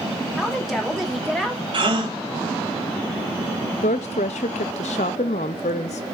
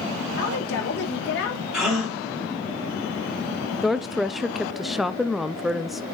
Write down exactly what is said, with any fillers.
How the devil did he get out? George Thresher kept a shop in Romford and